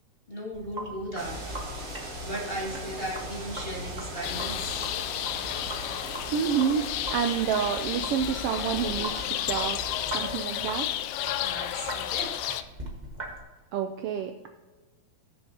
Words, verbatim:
No, don't do that. But I say that keep sharing is kindness. Mm-hmm. And uh, listen to someone who needs to talk, something like that. That's it. Okay.